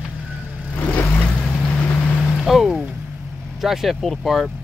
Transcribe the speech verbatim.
Oh, drive shaft pulled apart.